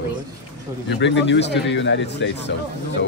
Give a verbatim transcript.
You bring the news to the United States, so. so